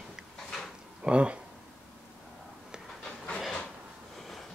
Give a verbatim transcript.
Wow.